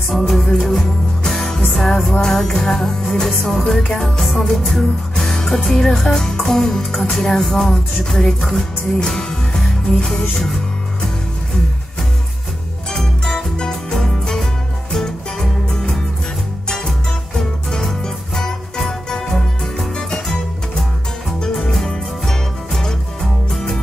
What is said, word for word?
Sans de velours, de sa voix grave et de son regard sans détour. Quand il raconte, quand il invente, je peux l'écouter nuit et jour.